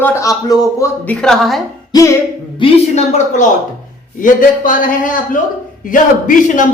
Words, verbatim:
plot आप लोगों को दिख रहा है, ये बीस नंबर प्लॉट, ये देख पा रहे हैं आप लोग, यह बीस नंबर